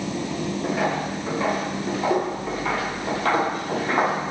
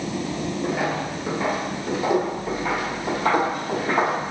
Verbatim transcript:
(no speech)